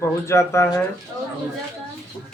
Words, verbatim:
पहुंच जाता है।